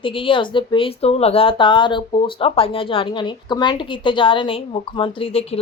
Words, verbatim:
ਗਈ ਹੈ। ਉਸਦੇ ਪੇਜ ਤੋਂ ਲਗਾਤਾਰ ਪੋਸਟਾਂ ਪਾਈਆਂ ਜਾ ਰਹੀਆਂ ਨੇ, ਕਮੈਂਟ ਕੀਤੇ ਜਾ ਰਹੇ ਨੇ ਮੁੱਖ ਮੰਤਰੀ ਦੇ ਖਿਲਾਫ।